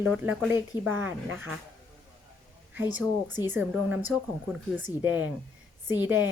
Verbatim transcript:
รถแล้วก็เลขที่บ้านนะคะให้โชคสีเสริมดวงนำโชคของคุณคือสีแดงสีแดง